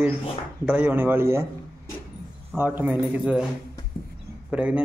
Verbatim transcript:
Dry होने वाली है। आठ महीने की जो है प्रेगनेंट